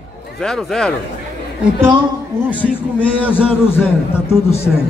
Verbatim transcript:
Zero, zero. Então, um cinco seis zero zero, tá tudo certo.